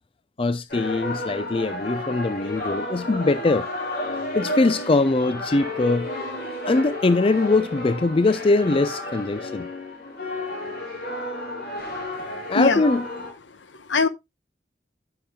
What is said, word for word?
or staying slightly away from the main road is better. It feels calmer, cheaper, and the internet works better because there are less congestion. Have Yeah, you I